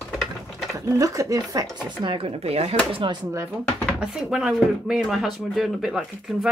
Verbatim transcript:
But look at the effect it's now going to be. I hope it's nice and level. I think when I were, me and my husband were doing a bit like a conveyor